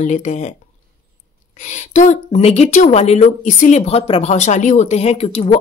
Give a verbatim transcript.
लेते हैं। तो नेगेटिव वाले लोग इसीलिए बहुत प्रभावशाली होते हैं क्योंकि वो